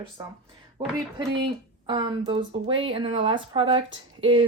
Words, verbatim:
So we'll be putting um, those away. And then the last product is